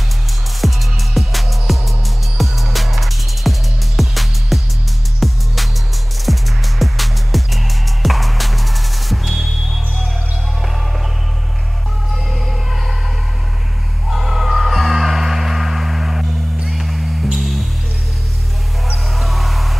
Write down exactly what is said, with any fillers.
(no speech)